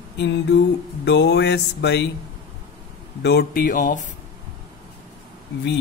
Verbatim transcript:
into dou S by dou T of V